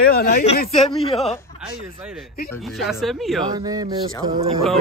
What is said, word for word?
Hell no, you didn't set me up. I didn't say that. You trying to set me up. My name is Cody.